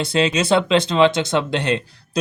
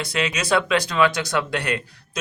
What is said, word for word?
जैसे ये सब प्रश्नवाचक शब्द है। तो